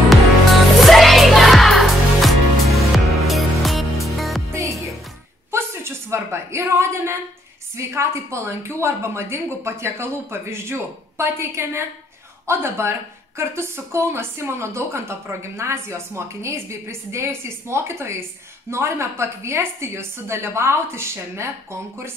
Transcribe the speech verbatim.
Taigi, pusryčių svarbą įrodėme, sveikatai palankių arba madingų patiekalų pavyzdžių pateikėme, o dabar kartu su Kauno Simono Daukanto progimnazijos mokiniais bei prisidėjusiais mokytojais norime pakviesti jus sudalyvauti šiame konkurse.